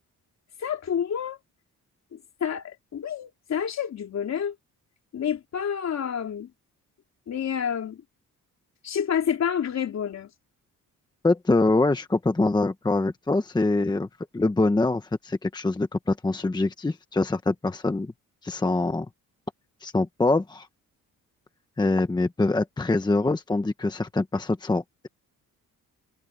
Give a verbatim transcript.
Ça, pour moi, ça, oui, ça achète du bonheur, mais pas, mais euh, je sais pas, c'est pas un vrai bonheur. En fait, euh, ouais, je suis complètement d'accord avec toi. C'est en fait, le bonheur, en fait, c'est quelque chose de complètement subjectif. Tu as certaines personnes qui sont qui sont pauvres, euh, mais peuvent être très heureuses, tandis que certaines personnes sont